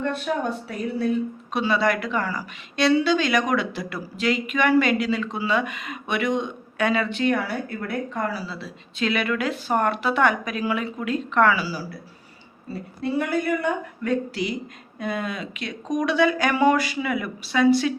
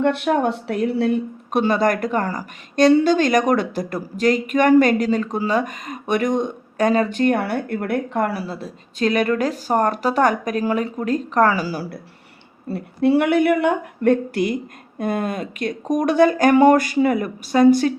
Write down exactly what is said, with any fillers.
സംഘർഷാവസ്ഥയിൽ നിൽക്കുന്നതായിട്ട് കാണാം. എന്ത് വില കൊടുത്തിട്ടും ജയിക്കുവാൻ വേണ്ടി നിൽക്കുന്ന ഒരു എനർജിയാണ് ഇവിടെ കാണുന്നത്. ചിലരുടെ സ്വാർത്ഥ താല്പര്യങ്ങളിൽ കൂടി കാണുന്നുണ്ട്. നിങ്ങളിലുള്ള വ്യക്തി കൂടുതൽ എമോഷണലും സെൻസിറ്റീവ്